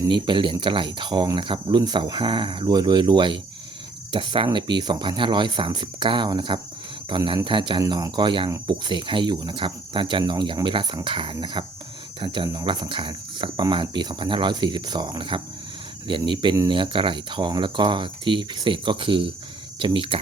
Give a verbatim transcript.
นี้เป็นเหรียญกระไหล่ทองนะครับรุ่นเสาห้ารวยรวยรวยจัดสร้างในปีสองพันห้าร้อยสามสิบเก้านะครับตอนนั้นท่านอาจารย์น้องก็ยังปลุกเสกให้อยู่นะครับท่านอาจารย์น้องยังไม่ละสังขารนะครับท่านอาจารย์น้องละสังขารสักประมาณปีสองพันห้าร้อยสี่สิบสองนะครับเหรียญนี้เป็นเนื้อกระไหล่ทองแล้วก็ที่พิเศษก็คือจะมีกา